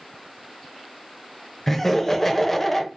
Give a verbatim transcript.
(no speech)